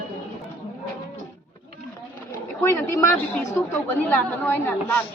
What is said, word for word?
कोई नती माँ भी पीस तो तो बनी लाता नो आई ना